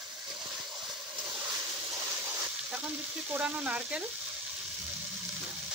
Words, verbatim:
এখন দিচ্ছি কোড়ানো নারকেল।